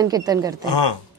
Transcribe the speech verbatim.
कीर्तन करते हैं। हाँ